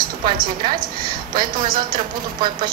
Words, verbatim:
выступать и играть. Поэтому я завтра буду по, по